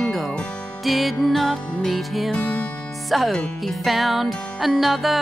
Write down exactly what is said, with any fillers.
Dingo did not meet him, so he found another